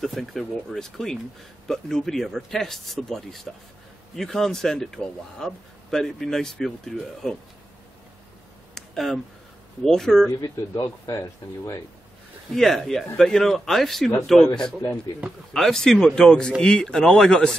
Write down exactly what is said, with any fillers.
to think their water is clean, but nobody ever tests the bloody stuff. You can send it to a lab, but it'd be nice to be able to do it at home. Um, water... You give it to a dog first and you wait. Yeah, yeah, but you know, I've seen That's what dogs... Why we have plenty. I've seen what dogs eat, and all I got to say